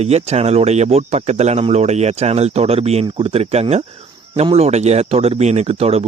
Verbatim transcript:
சேனலோடைய boat பக்கத்தில் நம்மளுடைய channel தொடர்பு எண் கொடுத்துருக்காங்க. நம்மளுடைய தொடர்பு எண்ணுக்கு தொடர்பு